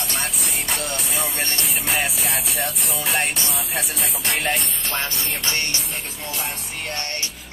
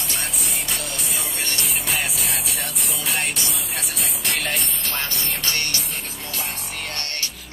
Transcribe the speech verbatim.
My team love, we don't really need a mascot. Tell tune light one, pass it like a relay. Y M C A, niggas more Y M C A.